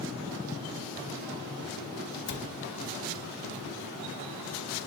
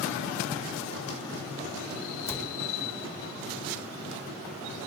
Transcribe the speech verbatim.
(no speech)